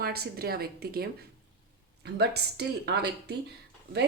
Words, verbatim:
ಮಾಡಿಸಿದ್ರಿ ಆ ವ್ಯಕ್ತಿಗೆ, but still ಆ ವ್ಯಕ್ತಿ